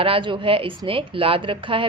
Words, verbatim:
सारा जो है इसने लाद रखा है